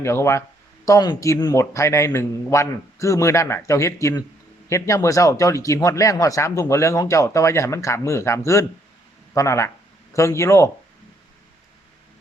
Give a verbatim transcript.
เดี๋ยวก็ว่าต้องกินหมดภายในหนึ่งวันคือมือนั่นอ่ะเจ้าเฮ็ดกินเฮ็ดย่ำมือเช้าเจ้าดิกินฮอดแรงฮอดสามทุ่มกับเรื่องของเจ้าแต่ว่าอย่าให้มันขามมือขามคืนตอนนั้นละเครื่องกิโล